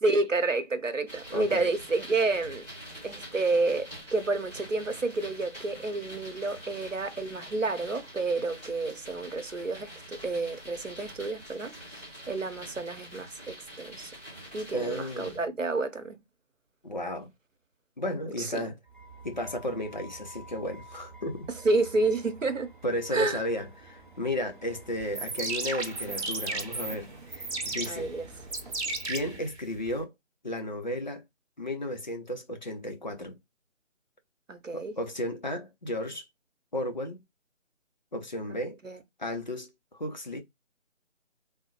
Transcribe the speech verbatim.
Sí, correcto, correcto. Ok. Mira, dice que, este, que por mucho tiempo se creyó que el Nilo era el más largo, pero que según estudios estu- eh, recientes estudios, perdón, el Amazonas es más extenso y tiene más Ah, caudal de agua también. wow. Bueno, y, Sí, está, y pasa por mi país, así que bueno. sí, sí. Por eso lo sabía. Mira, este, aquí hay una de literatura, vamos a ver. Ay, Dice, Dios. ¿quién escribió la novela mil novecientos ochenta y cuatro? Ok, O- Opción A, George Orwell. Opción B, ok. Aldous Huxley.